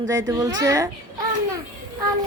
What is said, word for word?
যাইতে বলছে।